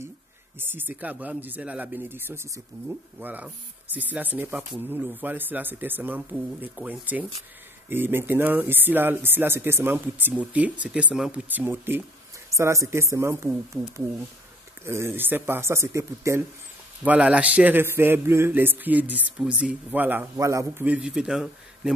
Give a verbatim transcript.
Ici, c'est qu'Abraham disait là, la bénédiction, si c'est pour nous. Voilà. Ceci là, ce n'est pas pour nous. Le voile, ici là, c'était seulement pour les Corinthiens. Et maintenant, ici là, ici là, c'était seulement pour Timothée. C'était seulement pour Timothée. Ça là, c'était seulement pour, pour, pour euh, je sais pas, ça c'était pour tel. Voilà, la chair est faible, l'esprit est disposé. Voilà, voilà, vous pouvez vivre dans